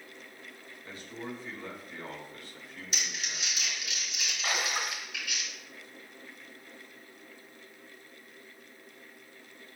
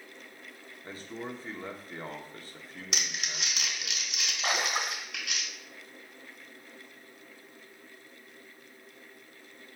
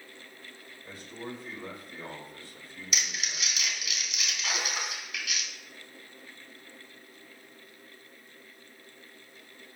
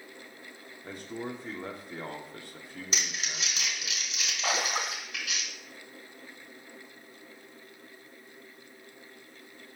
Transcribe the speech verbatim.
As Dorothy left the office a few minutes